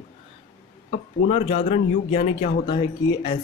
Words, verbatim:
अब पुनर्जागरण युग यानी क्या होता है कि ऐसे